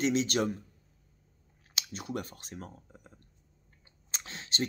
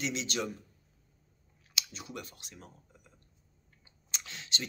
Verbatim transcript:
des médiums. Du coup, bah forcément, euh, c'est